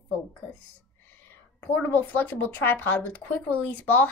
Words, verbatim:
focus. Portable flexible tripod with quick release ball